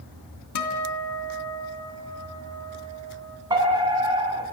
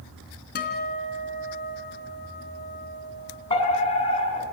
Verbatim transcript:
(no speech)